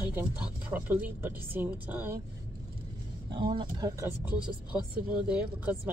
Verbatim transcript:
I can park properly, but at the same time I want to park as close as possible there because my